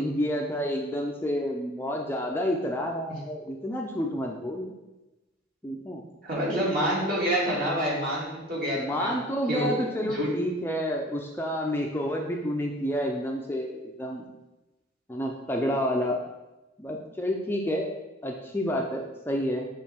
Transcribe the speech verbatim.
किया था एकदम से, बहुत ज्यादा इतरा रहा है, इतना झूठ मत बोल, ठीक है। मतलब मान तो गया था ना भाई, मान तो गया मान तो गया तो चलो ठीक है, उसका मेकओवर भी तूने किया एकदम से, एकदम है ना तगड़ा वाला, बट चल ठीक है, अच्छी बात है, सही है।